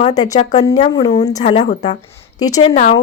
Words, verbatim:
त्याच्या कन्या म्हणून झाला होता. तिचे नाव